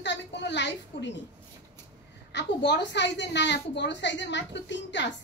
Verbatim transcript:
আমি কোনো লাইভ করিনি আপু, বড় সাইজের নাই আপু, বড় সাইজের মাত্র তিনটা আছে।